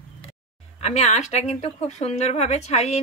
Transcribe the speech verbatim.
আমি আঁশটা কিন্তু খুব সুন্দরভাবে ছাড়িয়ে